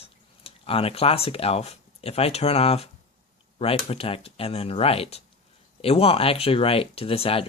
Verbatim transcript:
On a classic elf, if I turn off write protect and then write, it won't actually write to this address.